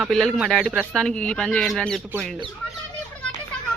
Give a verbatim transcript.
మా పిల్లలకి మా డాడీ ప్రస్తుతానికి ఈ పని చేయండి అని చెప్పిపోయిండు.